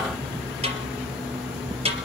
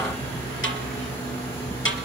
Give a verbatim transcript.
(no speech)